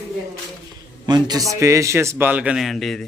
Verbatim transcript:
మంచి spacious balcony అండి ఇది.